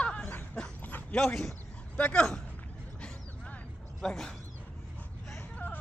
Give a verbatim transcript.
Yogi, back up. Back up.